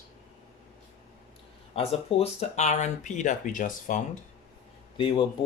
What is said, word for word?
As opposed to R and P that we just found, they were both